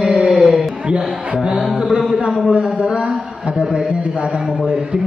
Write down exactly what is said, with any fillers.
Ya, dan sebelum kita memulai acara, ada baiknya kita akan memulai